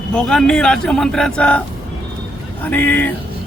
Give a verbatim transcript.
दोघांनी राज्यमंत्र्यांचा आणि